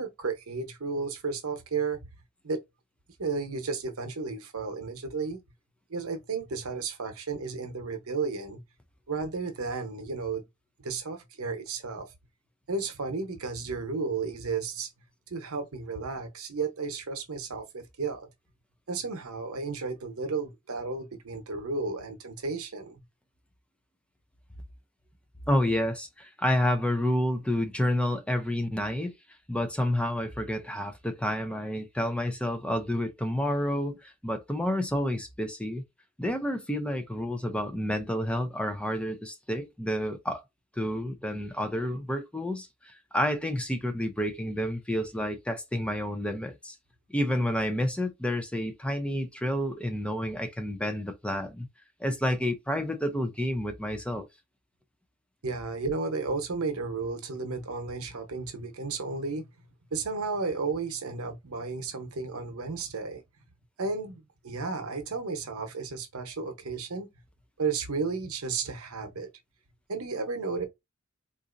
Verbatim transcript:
or create rules for self-care that you know you just eventually follow immediately, because I think the satisfaction is in the rebellion rather than you know the self-care itself. And it's funny because the rule exists to help me relax, yet I stress myself with guilt. And somehow I enjoy the little battle between the rule and temptation. Oh, yes. I have a rule to journal every night, but somehow I forget half the time. I tell myself I'll do it tomorrow, but tomorrow is always busy. Do you ever feel like rules about mental health are harder to stick the, uh, to than other work rules? I think secretly breaking them feels like testing my own limits. Even when I miss it, there's a tiny thrill in knowing I can bend the plan. It's like a private little game with myself. Yeah, you know what? I also made a rule to limit online shopping to weekends only, but somehow I always end up buying something on Wednesday. And yeah, I tell myself it's a special occasion, but it's really just a habit. And do you ever notice?